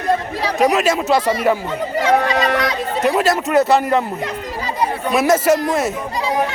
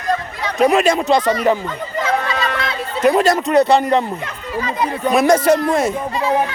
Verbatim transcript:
temwedde mutwasamira mmwe temwedde mutulekanira mmwe mwemese mmwe